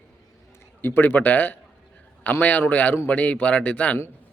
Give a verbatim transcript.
இப்படிப்பட்ட அம்மையாருடைய அரும்பணியை பாராட்டித்தான்